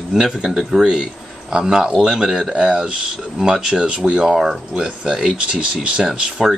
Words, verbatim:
significant degree. I'm not limited as much as we are with uh, H T C Sense. For